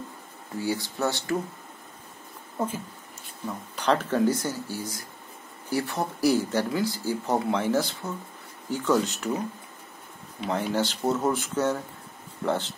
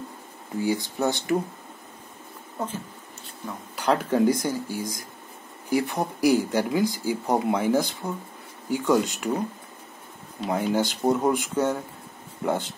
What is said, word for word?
three x plus two. Okay. Now third condition is f of a, that means f of minus four equals to minus four whole square plus